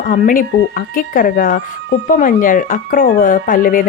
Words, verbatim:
അമ്മിണിപ്പൂ, അക്കിക്കറുക, കുപ്പമഞ്ഞൾ, അക്രോവ്, പല്ലുവേദന